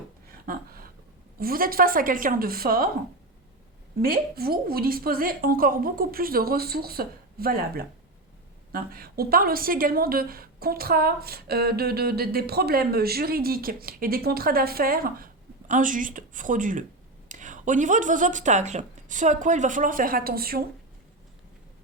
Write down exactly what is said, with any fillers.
Hein. Vous êtes face à quelqu'un de fort, mais vous, vous disposez encore beaucoup plus de ressources valables. Hein. On parle aussi également de contrats, euh, de, de, de, des problèmes juridiques et des contrats d'affaires injustes, frauduleux. Au niveau de vos obstacles, ce à quoi il va falloir faire attention,